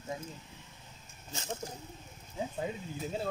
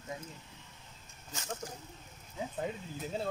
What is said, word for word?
സായിഡ് ഇത് എങ്ങനെ